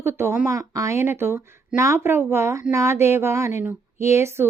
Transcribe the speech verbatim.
తోమ ఆయనతో, నా ప్రవ్వా, నా దేవా అనెను. యేసు